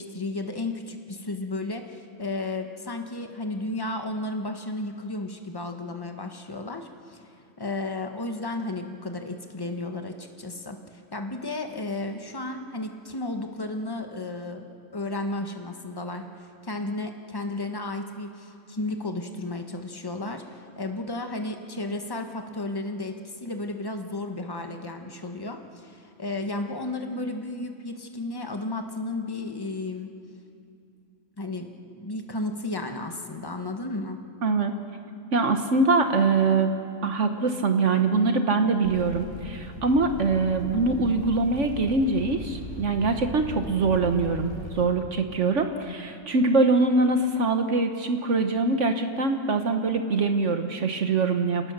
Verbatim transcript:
ya da en küçük bir sözü böyle e, sanki hani dünya onların başlarına yıkılıyormuş gibi algılamaya başlıyorlar. E, o yüzden hani bu kadar etkileniyorlar açıkçası. Ya bir de e, şu an hani kim olduklarını e, öğrenme aşamasındalar. Kendine kendilerine ait bir kimlik oluşturmaya çalışıyorlar. E, bu da hani çevresel faktörlerin de etkisiyle böyle biraz zor bir hale gelmiş oluyor. E, yani bu onların böyle büyüyüp yetişkinliğe adım attığının bir e, hani bir kanıtı yani aslında, anladın mı? Evet. Ya aslında e, haklısın, yani bunları ben de biliyorum. Ama e, bunu uygulamaya gelince iş, yani gerçekten çok zorlanıyorum, zorluk çekiyorum. Çünkü böyle onunla nasıl sağlıklı iletişim kuracağımı gerçekten bazen böyle bilemiyorum, şaşırıyorum ne yapacağımı.